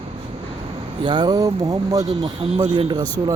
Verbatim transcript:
யாரோ முகம்மது முகம்மது என்று ரசூலா